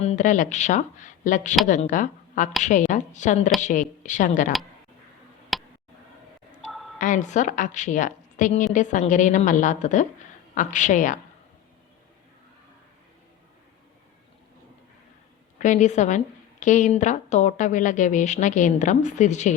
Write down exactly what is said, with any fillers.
ಚಂದ್ರಲಕ್ಷ, ಲಕ್ಷಗಂಗಾ, ಅಕ್ಷಯ, ചന്ദ്രശേ Shankara. Answer Akshaya. തെങ്ങിൻ്റെ സങ്കരയിനമല്ലാത്തത് Akshaya. Twenty seven കേന്ദ്ര തോട്ടവിള ഗവേഷണ കേന്ദ്രം സ്ഥിതി ചെയ്യുന്നത്